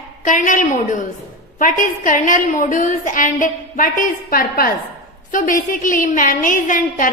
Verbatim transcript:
kernel modules. What is kernel modules and what is purpose? So basically manage and